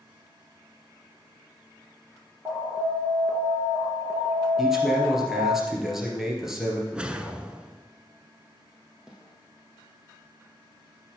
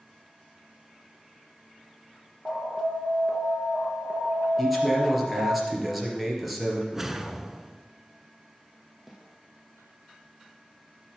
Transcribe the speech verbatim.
Each man was asked to designate the seven